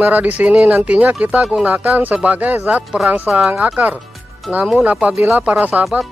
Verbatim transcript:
Merah di sini nantinya kita gunakan sebagai zat perangsang akar. Namun apabila para sahabat